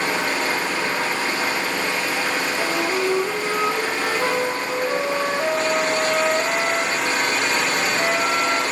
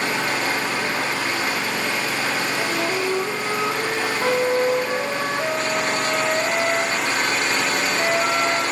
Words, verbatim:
(no speech)